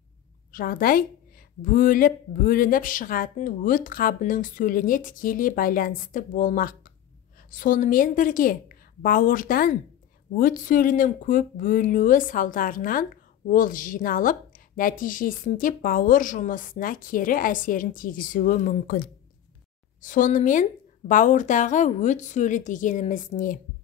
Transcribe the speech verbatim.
Жағдай бөліп, бөлініп шығатын өт қабының сөліне тікелей байланысты болмақ. Сонымен бірге, бауырдан өт сөлінің көп бөлінуі салдарынан ол жиналып, нәтижесінде бауыр жұмысына кері әсерін тигізуі мүмкін. Сонымен, бауырдағы өт сөлі дегеніміз не?